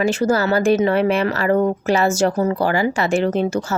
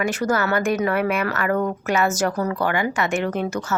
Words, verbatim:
মানে শুধু আমাদের নয়, ম্যাম আরও ক্লাস যখন করান তাদেরও কিন্তু খাওয়া